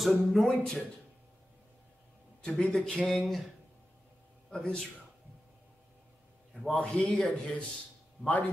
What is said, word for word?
anointed to be the king of Israel. And while he and his mighty